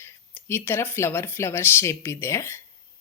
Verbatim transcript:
ಈ ಥರ flower flower shape ಇದೆ.